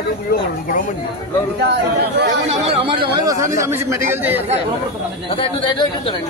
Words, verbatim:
আমার জামাই বাসা আমি মেডিকেল যাই দাদা একটু